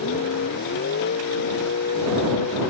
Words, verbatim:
(no speech)